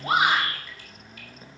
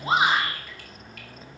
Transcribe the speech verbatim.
Why?